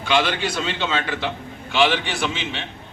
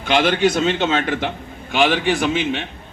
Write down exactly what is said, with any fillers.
कादर की ज़मीन का मैटर था। कादर की ज़मीन में